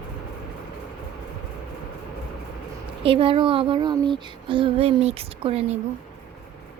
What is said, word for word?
এবারও আবারও আমি ভালোভাবে মিক্সড করে নেব।